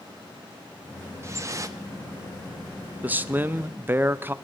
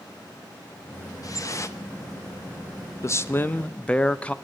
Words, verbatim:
The slim, bare